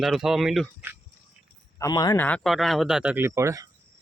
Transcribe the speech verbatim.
અંધારું થવા માંડ્યું. આમાં હે ને હાંકવા ટાણે વધારે તકલીફ પડે.